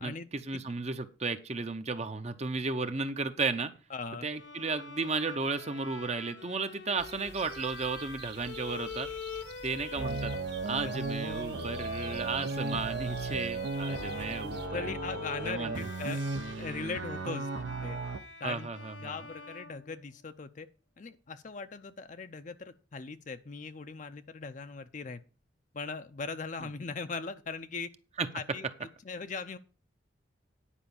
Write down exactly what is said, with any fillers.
आणि नक्कीच मी ती समजू शकतो ॲक्चुअली तुमच्या भावना. तुम्ही जे वर्णन करताय ना, तर हां. ते ॲक्चुअली अगदी माझ्या डोळ्यासमोर उभं राहिले. तुम्हाला तिथं असं नाही का वाटलं हो, जेव्हा तुम्ही ढगांच्या वर होता? ते नाही का म्हणतात, आज मैं ऊपर आसमां नीचे, आज मैं ऊपर लिटरली हा गाणं आसमां रिलेट नीचे. अ, रिलेट होतोच ते. हां, कारण हां, हां, ज्या हां. प्रकारे ढगं दिसत होते आणि असं वाटत होतं, अरे ढगं तर खालीच आहेत. मी एक उडी मारली तर ढगांवरती राहीन. पण अ, बरं झालं आम्ही नाही मारला कारण की खाली ऐच्या ऐवजी आम्ही